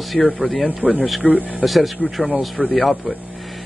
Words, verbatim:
here for the input and a, screw, a set of screw terminals for the output.